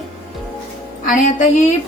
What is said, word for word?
आणि आता ही